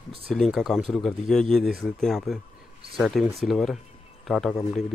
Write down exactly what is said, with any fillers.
Ceiling का काम शुरू कर दिया। ये देख सकते हैं यहाँ पे सेटिंग सिल्वर टाटा कंपनी की